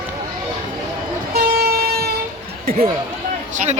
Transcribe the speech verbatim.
Sino